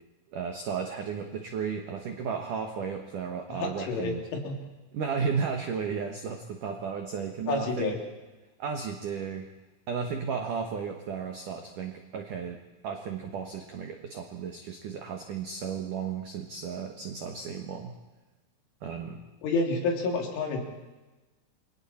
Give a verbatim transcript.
uh, started heading up the tree, and I think about halfway up there, I, I reckoned. No, naturally, yes, that's the path I would take. And as you think, do. As you do. And I think about halfway up there, I start to think, okay, I think a boss is coming at the top of this, just because it has been so long since uh, since I've seen one. Um, well, yeah, you spent so much time in